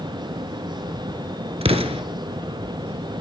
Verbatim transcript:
(no speech)